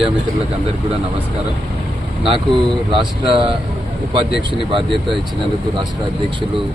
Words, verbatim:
మిత్రులకు అందరికీ కూడా నమస్కారం. నాకు రాష్ట్ర ఉపాధ్యక్షుని బాధ్యత ఇచ్చినందుకు రాష్ట్ర అధ్యక్షులు